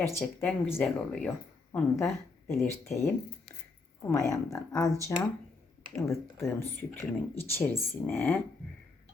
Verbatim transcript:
gerçekten güzel oluyor. Onu da belirteyim. Bu mayamdan alacağım. Ilıttığım sütümün içerisine